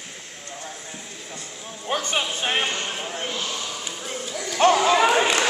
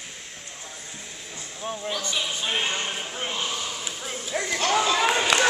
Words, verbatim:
Work something, Sam.